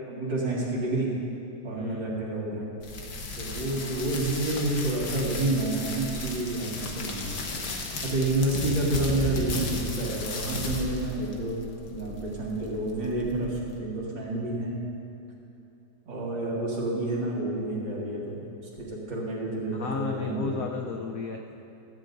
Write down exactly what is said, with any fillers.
Computer science की degree और हमें जाके लोग अच्छा यूनिवर्सिटी का थोड़ा मेरा रिलेशन है जो जहाँ पहचान के लोग हैं, एक मेरा एक दो फ्रेंड भी हैं और यार वो सरोगी है ना, वो भी नहीं जा रही है तो उसके चक्कर में भी हाँ नहीं वो ज़्यादा ज़रूरी है।